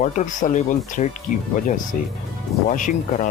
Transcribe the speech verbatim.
water soluble thread की वजह से वॉशिंग करा